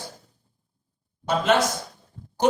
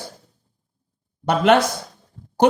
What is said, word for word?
empat belas